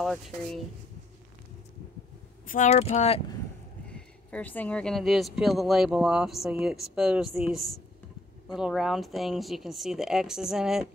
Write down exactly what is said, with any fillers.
Dollar Tree flower pot. First thing we're going to do is peel the label off so you expose these little round things. You can see the X's in it.